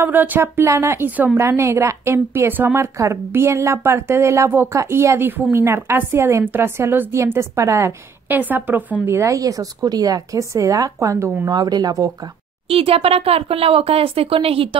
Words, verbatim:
brocha plana y sombra negra empiezo a marcar bien la parte de la boca y a difuminar hacia adentro, hacia los dientes, para dar esa profundidad y esa oscuridad que se da cuando uno abre la boca. Y ya para acabar con la boca de este conejito